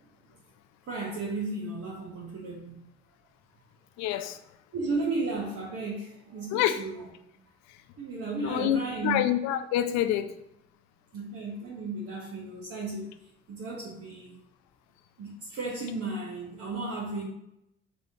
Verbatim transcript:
Cry and everything or laugh uncontrollable. Yes. So let me laugh, I beg. It's good to let me laugh. When No, I'm you cry, you crying, don't get headache. I beg, let me be laughing. Or decide to it ought to be stretching my I'm not having